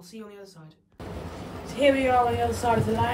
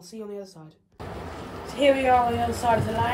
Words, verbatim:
See you on the other side. Here we are on the other side of the light.